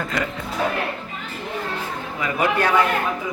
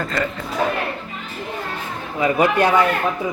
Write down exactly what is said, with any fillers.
અમારે ગોટિયા ભાઈ પતરું